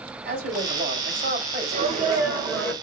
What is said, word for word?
As we went along, I saw a place with a nice big garden.